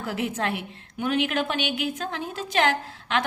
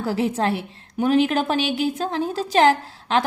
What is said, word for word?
घ्यायचा आहे म्हणून इकडं पण एक घ्यायचं आणि इथं चार. आता